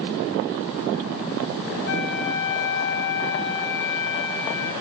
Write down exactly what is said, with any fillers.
(no speech)